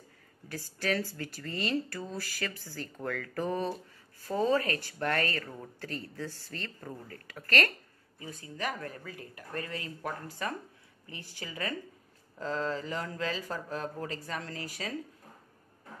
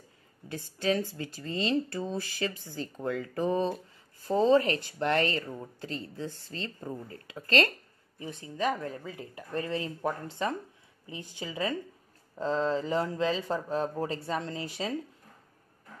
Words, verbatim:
Distance between two ships is equal to four h by root three. This we proved it. Okay. Using the available data. Very, very important sum. Please children uh, learn well for uh, board examination.